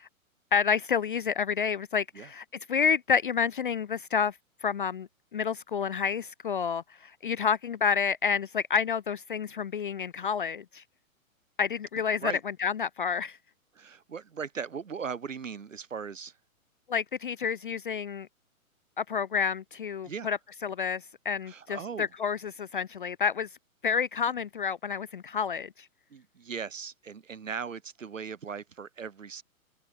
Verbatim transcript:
and I still use it every day. It was like Yeah. it's weird that you're mentioning the stuff from, um, middle school and high school. You're talking about it, and it's like, I know those things from being in college. I didn't realize that it Right. went down that far. What right that what what, uh, what do you mean as far as Like, the teachers using a program to Yeah. put up their syllabus and just their Oh, courses, essentially. That was very common throughout when I was in college. y yes, and and now it's the way of life for every